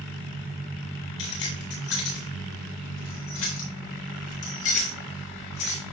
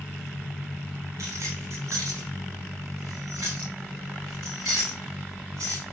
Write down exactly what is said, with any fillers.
(no speech)